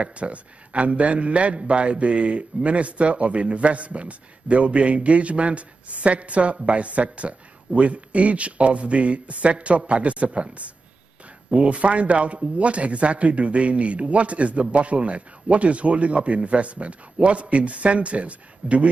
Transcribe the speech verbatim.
sectors. And then led by the Minister of Investments, there will be engagement sector by sector with each of the sector participants. We will find out what exactly do they need, what is the bottleneck, what is holding up investment, what incentives do we